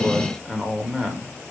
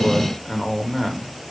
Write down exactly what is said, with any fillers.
Lord and all men.